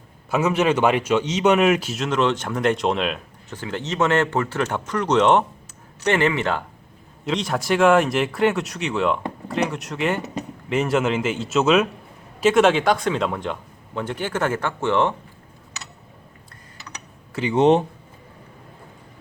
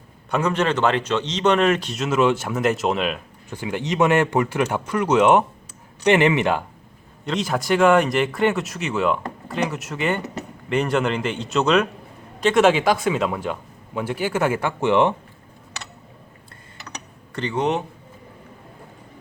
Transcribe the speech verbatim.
방금 전에도 말했죠. 이 번을 기준으로 잡는다 했죠. 오늘 좋습니다. 이 번에 볼트를 다 풀고요, 빼냅니다. 이 자체가 이제 크랭크 축이고요. 크랭크 축의 메인 저널인데 이쪽을 깨끗하게 닦습니다. 먼저 먼저 깨끗하게 닦고요. 그리고